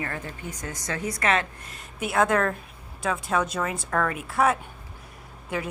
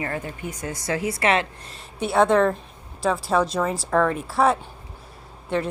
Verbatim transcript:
your other pieces. So he's got the other dovetail joints already cut. They're